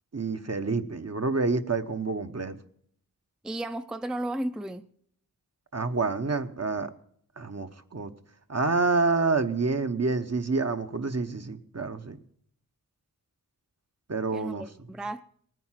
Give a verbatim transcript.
y Felipe. Yo creo que ahí está el combo completo. Y a Moscote no lo vas a incluir. A Juan, a, a, a Moscote. Ah, bien, bien, sí, sí, a Moscote sí, sí, sí, claro, sí. Que Pero no no lo sé. nombras.